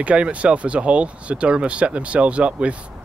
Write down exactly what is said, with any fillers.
The game itself as a whole, so Durham have set themselves up with